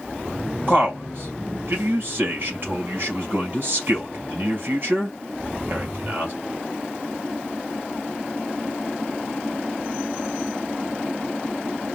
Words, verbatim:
Collins, did you say she told you she was going to Skilk in the near future? Harrington asked.